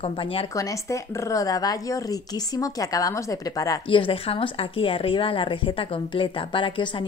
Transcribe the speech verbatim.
acompañar con este rodaballo riquísimo que acabamos de preparar. Y os dejamos aquí arriba la receta completa para que os animéis